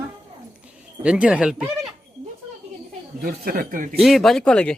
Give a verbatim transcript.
ಎಂಚಿನ ಸೆಲ್ಫಿ ಈ ಬದುಕೊಳಗೆ